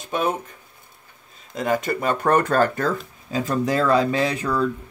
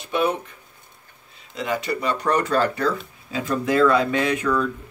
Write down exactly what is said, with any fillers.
spoke. Then I took my protractor, and from there I measured